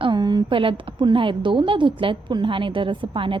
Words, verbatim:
पहिला पुन्हा दोनदा धुतल्यात, पुन्हा नाही तर असं पाण्यात